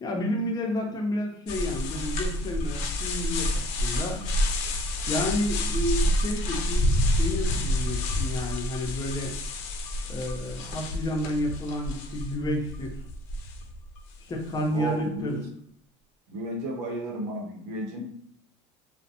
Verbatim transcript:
Ya bilimliler zaten biraz şey yani, böyle göstermeler, sinirliyor aslında. Yani şey şey yapıyorsun yani, hani böyle e, patlıcandan yapılan işte güveçtir, işte karnıyarıktır. Güvece bayılırım abi, güvecin